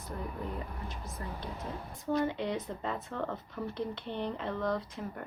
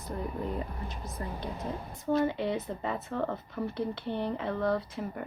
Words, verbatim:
absolutely one hundred percent get it. This one is The Battle of Pumpkin King. I love Tim Burton.